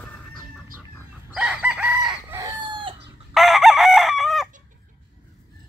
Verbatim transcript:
(no speech)